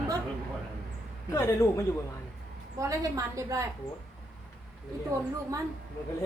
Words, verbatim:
เคยได้ลูกมันอยู่ประมาณบ่ได้เฮ็ดมันเรียบร้อยโอ้ยอีตัวลูกมัน